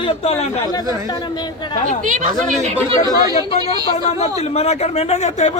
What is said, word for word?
మన అక్కడ మెండ